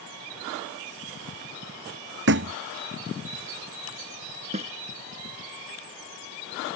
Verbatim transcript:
(no speech)